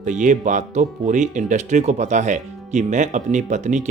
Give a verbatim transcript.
तो ये बात तो पूरी इंडस्ट्री को पता है कि मैं अपनी पत्नी के